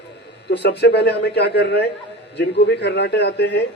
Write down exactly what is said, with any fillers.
तो सबसे पहले हमें क्या करना है, जिनको भी खर्राटे आते हैं